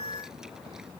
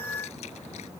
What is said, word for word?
(no speech)